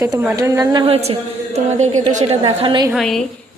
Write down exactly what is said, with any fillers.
তো মাটন রান্না হয়েছে, তোমাদেরকে তো সেটা দেখানোই হয়নি।